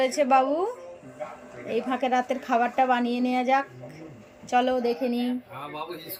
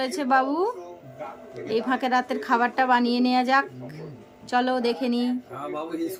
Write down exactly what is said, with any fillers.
হয়েছে বাবু, এই ফাঁকে রাতের খাবারটা বানিয়ে নেওয়া যাক। চলো দেখে নি।